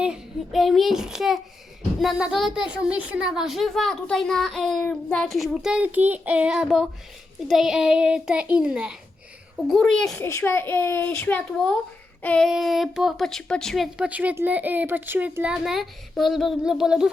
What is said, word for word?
miejsce, na, na dole też są miejsce na warzywa, a tutaj na, na jakieś butelki albo tutaj te inne. U góry jest światło podświetlane, bo, bo, bo lodówka